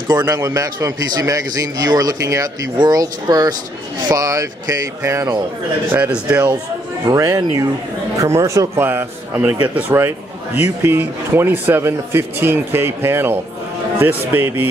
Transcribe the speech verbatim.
Gordon Young with Maximum P C Magazine. You are looking at the world's first five K panel. That is Dell's brand new commercial class, I'm going to get this right, U P twenty-seven fifteen K panel. This baby